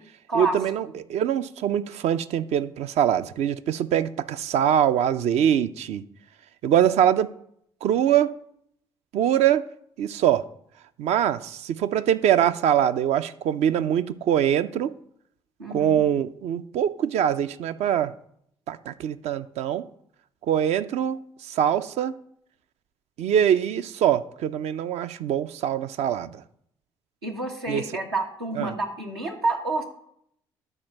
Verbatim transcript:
Eu também não, Clássico. eu não sou muito fã de tempero para salada. Você acredita? A pessoa pega, e taca sal, azeite. Eu gosto da salada crua, pura e só. Mas, se for para temperar a salada, eu acho que combina muito coentro Uhum. com um pouco de azeite, não é para tacar aquele tantão. Coentro, salsa e aí só, porque eu também não acho bom sal na salada. E você Esse, é da turma ah. da pimenta ou